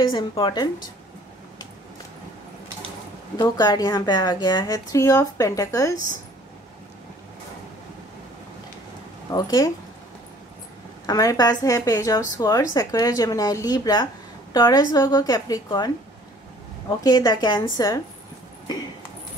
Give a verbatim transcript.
is important. दो card यहाँ पे आ गया है, थ्री ऑफ पेंटिकल्स। ओके, हमारे पास है page of swords, Aquarius, Gemini, Libra, taurus, Virgo, Capricorn, okay, the cancer,